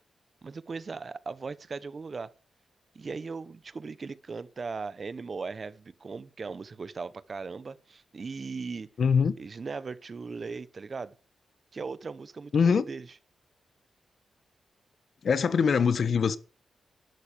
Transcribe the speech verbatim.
Mas eu conheço a, a voz desse cara de algum lugar. E aí eu descobri que ele canta Animal I Have Become, que é uma música que eu gostava pra caramba. E Uhum, It's Never Too Late, tá ligado? Que é outra música muito boa uhum. deles. Essa primeira música que você